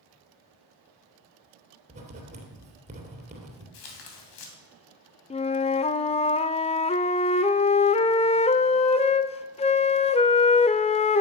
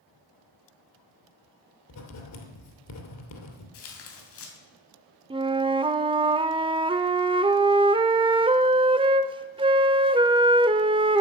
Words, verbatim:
(no speech)